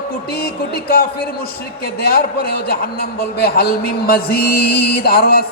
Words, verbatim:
কোটি কোটি কাফির মুশরিককে দেওয়ার পরেও জাহান্নাম বলবে হাল মিন মাজিদ, আরো